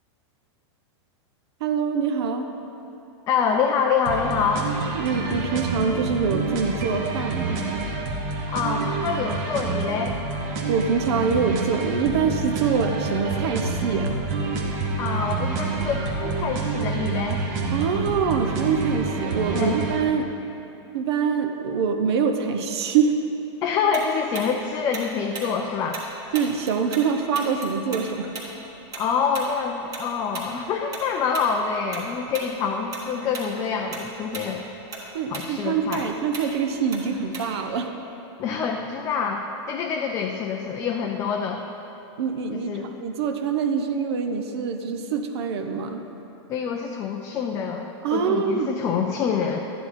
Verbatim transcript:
Hello，你好。呃，你好，你好，你好。你你平常就是有自己做饭吗？啊，平常有做你嘞？我平常也有做，你一般是做什么菜系啊？啊，我一般是做川菜系的，你嘞？哦，川菜系，我我一般一般我没有菜系，就是喜欢吃的就可以做，是吧？就是小红书上刷到什么做什么。哦，这样子，哦，那蛮好的耶，就是可以尝试各种各样的这些嗯，好吃的菜。川菜川菜这个系已经很大了。知道，对对对对对，是的，是的，有很多的，你你你川就是你做川菜系是因为你是就是四川人吗？对，我是重庆的，我祖籍是啊，重庆人。